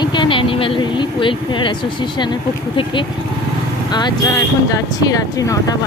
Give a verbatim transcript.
can animal relief welfare অ্যাসোসিয়েশনের পক্ষ থেকে আজ এখন যাচ্ছি রাত্রি নটা